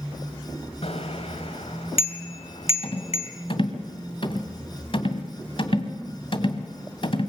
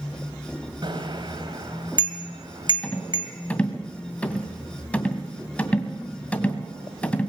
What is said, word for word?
(no speech)